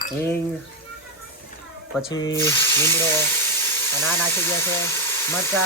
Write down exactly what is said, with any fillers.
હિંગ, પછી લીમડો, અને આ નાખી ગયા છે મરચાં.